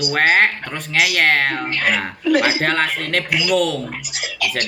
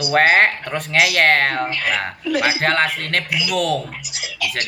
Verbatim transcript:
cuek terus ngeyel. Nah, padahal aslinya bingung. Bisa